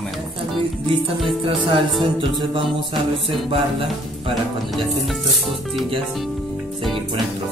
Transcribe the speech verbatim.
Ya está lista nuestra salsa, entonces vamos a reservarla para cuando ya estén nuestras costillas seguir con el proceso.